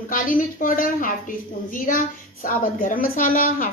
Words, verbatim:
काली मिर्च powder, half tea spoon जीरा, साबुत गरम मसाला,